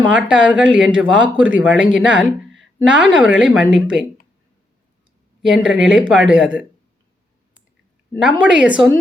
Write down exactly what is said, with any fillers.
மாட்டார்கள் என்று வாக்குறுதி வழங்கினால் நான் அவர்களை மன்னிப்பேன் என்ற நிலைப்பாடு அது. நம்முடைய சொந்த